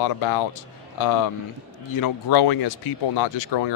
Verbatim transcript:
lot about um, you know, growing as people, not just growing